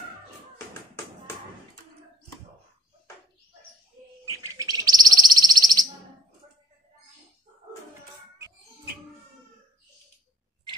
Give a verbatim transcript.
(no speech)